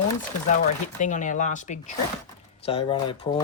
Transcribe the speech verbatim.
prawns because they were a hit thing on our last big trip. So run our prawns.